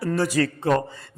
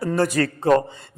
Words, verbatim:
નજીક